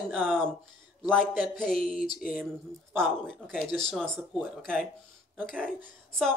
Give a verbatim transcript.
And um, like that page and follow it, okay? Just showing support, okay? Okay? So